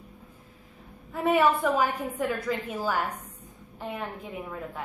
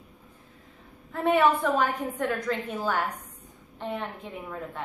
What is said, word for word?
I may also want to consider drinking less and getting rid of that